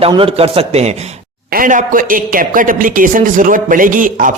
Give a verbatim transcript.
Download कर सकते हैं। एंड आपको एक कैपकट एप्लीकेशन की जरूरत पड़ेगी। आप